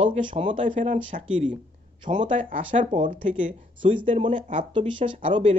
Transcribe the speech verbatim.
দলকে সমতায় ফেরান শাকিরি। সমতায় আসার পর থেকে সুইসদের মনে আত্মবিশ্বাস আরও বেড়ে